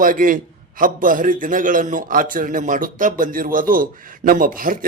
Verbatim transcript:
ವಾಗಿ ಹಬ್ಬ ಹರಿದಿನಗಳನ್ನು ಆಚರಣೆ ಮಾಡುತ್ತಾ ಬಂದಿರುವುದು ನಮ್ಮ ಭಾರತೀಯ